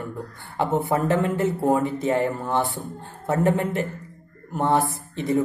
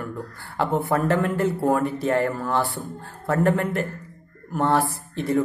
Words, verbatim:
ഉള്ളൂ. അപ്പോൾ fundamental quantity ആയ മാസും ഫണ്ടമെൻ്റൽ മാസ് ഇതിൽ